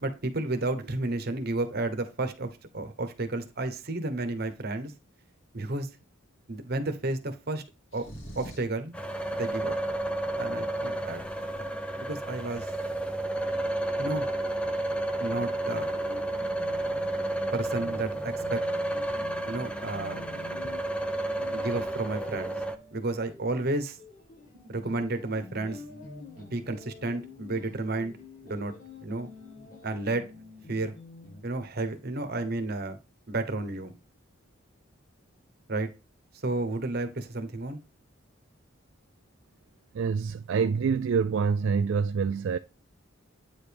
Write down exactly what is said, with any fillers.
But people without determination give up at the first obst- o- obstacles. I see the many my friends because th- when they face the first o- obstacle, they give up. And I feel bad because I was, you know, not the person that expect, you know, uh, give up from my friends because I always recommended to my friends be consistent, be determined, do not, you know, and let fear, you know, have, you know, I mean, uh, better on you, right? So, would you like to say something on? Yes, I agree with your points, and it was well said.